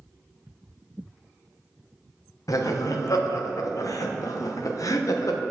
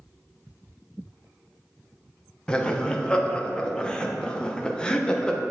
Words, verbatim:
(no speech)